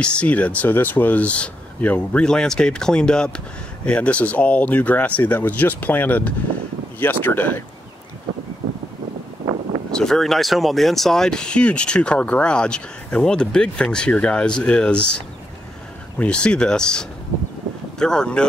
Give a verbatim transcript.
seeded. So this was, you know, re-landscaped, cleaned up, and this is all new grass seed that was just planted yesterday. So very nice home on the inside, huge two-car garage, and one of the big things here, guys, is when you see this, there are no